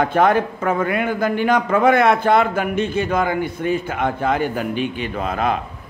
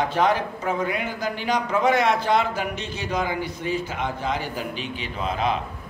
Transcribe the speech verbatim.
आचार्य प्रवरेण दंडिना, प्रवर आचार दंडी के द्वारा, निश्रेष्ठ आचार्य दंडी के द्वारा।